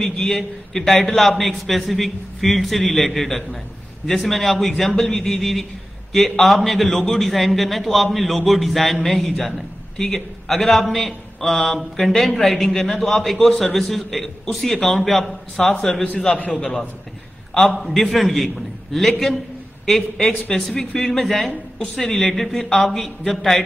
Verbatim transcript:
की है कि टाइटल आपने एक स्पेसिफिक फील्ड से रिलेटेड रखना है। जैसे मैंने आपको एग्जांपल भी दी थी कि आपने अगर लोगो डिजाइन करना है तो आपने लोगो डिजाइन में ही जाना है, ठीक है। अगर आपने कंटेंट राइटिंग करना है तो आप एक और सर्विसेज उसी अकाउंट पे आप सात सर्विसेज आप शो करवा सकते हैं, आप डिफरेंट गिग बने, लेकिन एक एक स्पेसिफिक फील्ड में जाएं, उससे रिलेटेड फिर आपकी जब टाइटल